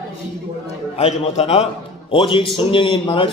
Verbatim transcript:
알지 못하나 오직 성령이 임만할